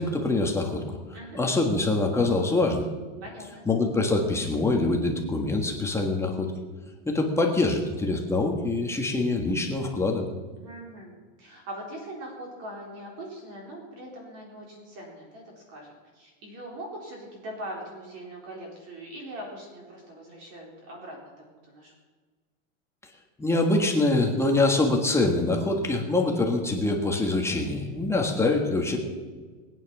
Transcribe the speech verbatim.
кто принес находку, особенно если она оказалась важной, могут прислать письмо или выдать документ с описанием находки. Это поддержит интерес к науке и ощущение личного вклада. Мгм. А вот если находка необычная, но при этом она не очень ценная, да, так скажем, ее могут все-таки добавить в музейную коллекцию или обычно ее просто возвращают обратно тому, кто нашел? Необычные, но не особо ценные находки могут вернуть тебе после изучения или оставить для учебы.